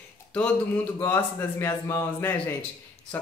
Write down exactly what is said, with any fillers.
Todo mundo gosta das minhas mãos, né, gente? Só